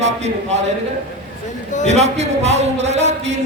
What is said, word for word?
बाकी बुखार है, बाकी बुखार उतरेगा तीन